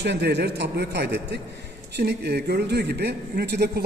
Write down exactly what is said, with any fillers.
değerleri tabloya kaydettik. Şimdi e, görüldüğü gibi ünitede kullanılan